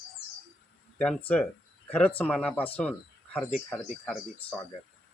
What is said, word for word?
त्यांचं खरंच मनापासून हार्दिक हार्दिक हार्दिक स्वागत.